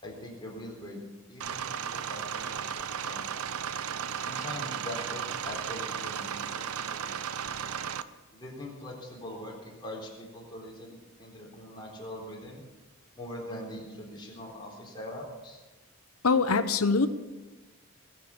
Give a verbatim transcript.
I take a real break, even sometimes that is actually do you think flexible work encourages people to listen in their own natural rhythm more than the traditional office setups? Oh, absolute.